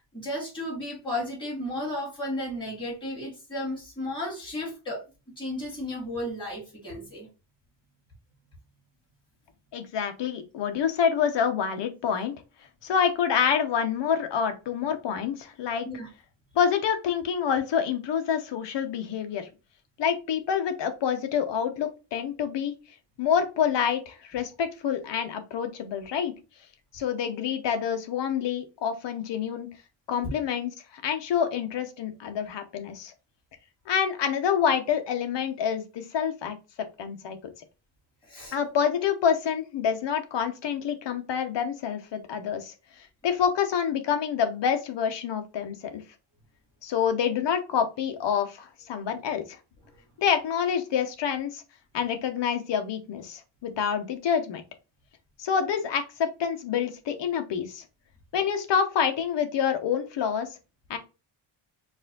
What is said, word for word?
just to be positive more often than negative. It's a small shift changes in your whole life, we can say. Exactly. What you said was a valid point. So I could add one more or two more points like Yeah. positive thinking also improves our social behavior. Like people with a positive outlook tend to be more polite, respectful, and approachable, right? So they greet others warmly, often genuine compliments, and show interest in other happiness. And another vital element is the self acceptance, I could say. A positive person does not constantly compare themselves with others. They focus on becoming the best version of themselves. So they do not copy of someone else. They acknowledge their strengths and recognize their weakness without the judgment. So this acceptance builds the inner peace. When you stop fighting with your own flaws